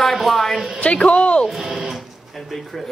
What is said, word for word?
Blind. J. Cole. And Big Crit.